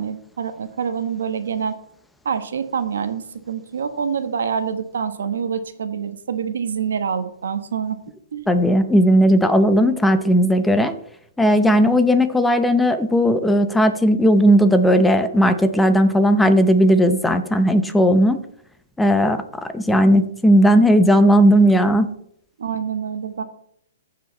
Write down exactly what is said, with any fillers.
Kara karavanın böyle genel her şeyi tam yani bir sıkıntı yok. Onları da ayarladıktan sonra yola çıkabiliriz. Tabii bir de izinleri aldıktan sonra. Tabii izinleri de alalım tatilimize göre. Ee, yani o yemek olaylarını bu e, tatil yolunda da böyle marketlerden falan halledebiliriz zaten hani çoğunu. Ee, Yani şimdiden heyecanlandım ya. Aynen öyle. Ben